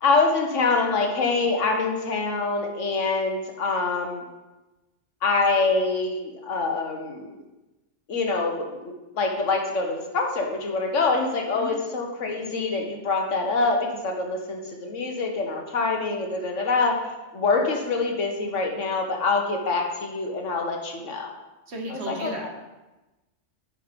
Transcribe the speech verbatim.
I was in town, I'm like, "Hey, I'm in town and, um, I, um, you know, w w like, would like to go to this concert. Would you wanna go?" And he's like, "Oh, it's so crazy that you brought that up because I've been listening to the music and our timing and da da da da. Work is really busy right now, but I'll get back to you and I'll let you know." So he I was told like, you "Okay." that?